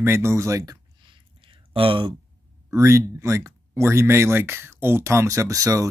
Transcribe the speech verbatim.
made those, like, uh, read, like, where he made, like, old Thomas episodes.